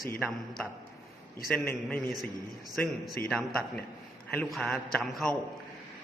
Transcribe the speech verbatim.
สีดำตัดอีกเส้นหนึ่งไม่มีสีซึ่งสีดำตัดเนี่ยให้ลูกค้าจำเข้า